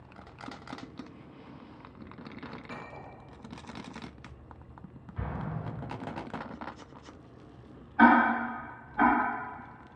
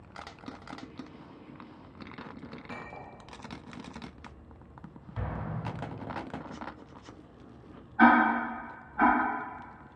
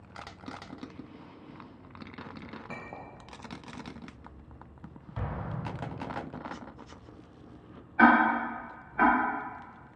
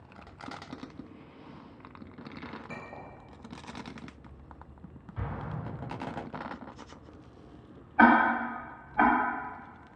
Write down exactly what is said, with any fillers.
(no speech)